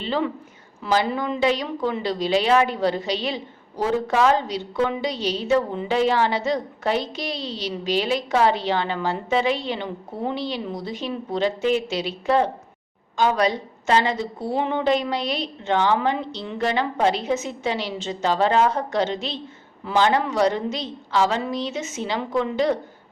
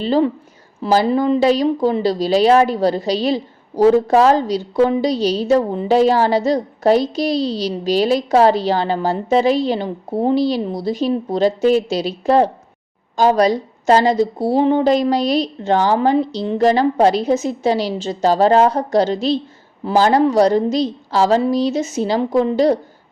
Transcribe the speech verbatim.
வில்லும் மண்ணுண்டையும் கொண்டு விளையாடி வருகையில் ஒரு கால் விற்கொண்டு எய்த உண்டையானது கைகேயியின் வேலைக்காரியான மந்தரை எனும் கூனியின் முதுகின் புறத்தே தெரிக்க, அவள் தனது கூனுடைமையை ராமன் இங்கனம் பரிகசித்தனென்று தவறாக கருதி மனம் வருந்தி அவன் மீது சினம் கொண்டு